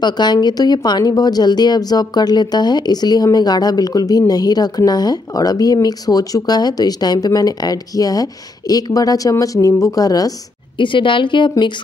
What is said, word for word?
पकाएंगे तो ये पानी बहुत जल्दी एब्जॉर्ब कर लेता है, इसलिए हमें गाढ़ा बिल्कुल भी नहीं रखना है। और अभी ये मिक्स हो चुका है तो इस टाइम पे मैंने ऐड किया है एक बड़ा चम्मच नींबू का रस। इसे डाल के आप मिक्स